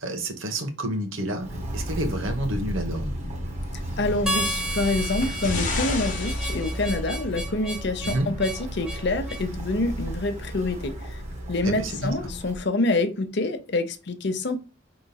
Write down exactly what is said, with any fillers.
Heu, cette façon de communiquer-là, est-ce qu'elle est vraiment devenue la norme? Alors oui, par exemple, dans les pays nordiques et au Canada, la communication Mmh. empathique et claire est devenue une vraie priorité. Les Eh beh, c'est bien médecins ça. sont formés à écouter et à expliquer simplement